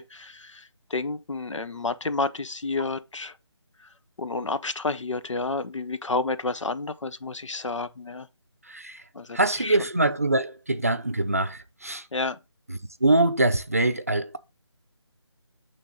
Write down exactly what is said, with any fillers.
Denken, ähm, mathematisiert und und abstrahiert, ja, wie wie kaum etwas anderes, muss ich sagen, ja. Also, das Hast du ist dir schon schon mal drüber Gedanken gemacht, ja. wo das Weltall